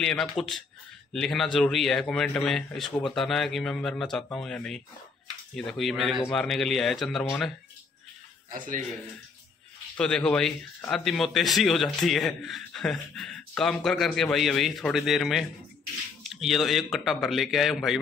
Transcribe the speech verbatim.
लिए ना कुछ लिखना ज़रूरी है कमेंट में, इसको बताना है कि मैं मरना चाहता हूँ या नहीं। ये देखो ये मेरे को मारने के लिए आया चंद्रमोहन है असली। तो देखो भाई आधी मौत ऐसी हो जाती है काम कर करके भाई। अभी थोड़ी देर में ये तो एक कट्टा भर लेके आया हूँ भाई।